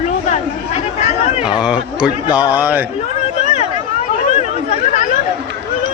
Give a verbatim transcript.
Ờ, cùi đòi.